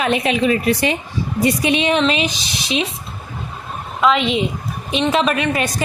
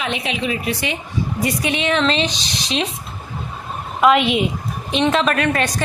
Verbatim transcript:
वाले कैलकुलेटर से, जिसके लिए हमें शिफ्ट और ये इनका बटन प्रेस कर